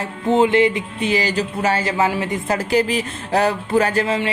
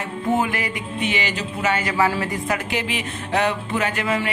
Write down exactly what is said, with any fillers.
पोले दिखती है जो पुराने ज़माने में थी। सड़कें भी पुराने ज़माने में